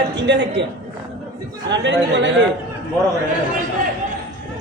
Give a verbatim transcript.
তিনটা থাকতে আর আমরা বড় করে